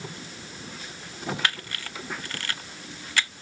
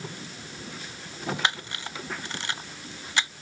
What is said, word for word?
(no speech)